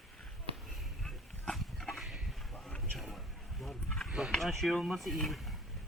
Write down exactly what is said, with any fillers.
Bak şey olması iyi.